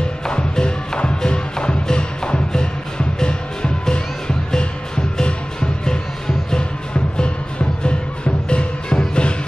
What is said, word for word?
(no speech)